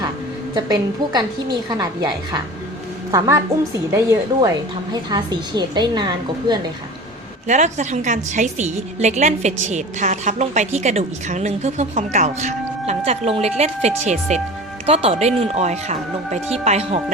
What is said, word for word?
ค่ะจะเป็นผู้กันที่มีขนาดใหญ่ค่ะสามารถอุ้มสีได้เยอะด้วยทำให้ทาสีเฉดได้นานกว่าเพื่อนเลยค่ะแล้วเราจะทำการใช้สีเล็กแลนเฟดเชดทาทับลงไปที่กระดูกอีกครั้งหนึ่งเพื่อเพิ่มความเก่าค่ะหลังจากลงเล็กแลนเฟดเชดเสร็จก็ต่อด้วยนูนออยล์ค่ะลงไปที่ปลายหอก